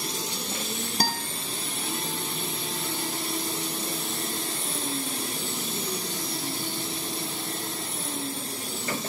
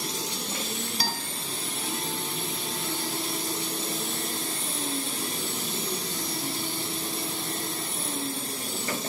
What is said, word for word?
(no speech)